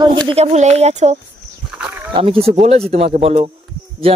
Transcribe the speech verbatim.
অঞ্জলিকে ভুলেই গেছো। আমি কিছু বলেছি তোমাকে? বলো।